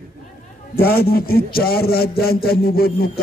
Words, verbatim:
ज्या दिवशी चार राज्यांच्या निवडणुका